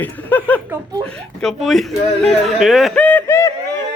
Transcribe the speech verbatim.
Kapoy. Kapoy. Yeah, yeah, yeah.